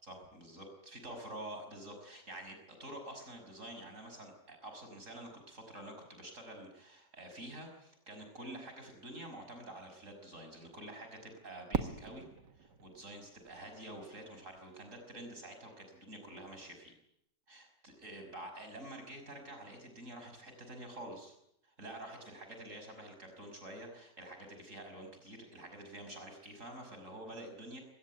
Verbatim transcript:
صح بالظبط، في طفره بالظبط. يعني طرق اصلا الديزاين، يعني انا مثلا ابسط مثال، انا كنت فتره اللي انا كنت بشتغل آه، فيها، كانت كل حاجه في الدنيا معتمده على الفلات ديزاينز، ان كل حاجه تبقى بيزك قوي وديزاينز تبقى هاديه وفلات ومش عارف ايه، وكان ده الترند ساعتها وكانت الدنيا كلها ماشيه فيه. ت- آه، بع- لما رجعت ارجع لقيت الدنيا راحت في حته تانية خالص. لا، راحت في الحاجات اللي هي شبه الكرتون شويه، الحاجات اللي فيها الوان كتير، الحاجات اللي فيها مش عارف ايه، فاهمه؟ فاللي هو بدأ الدنيا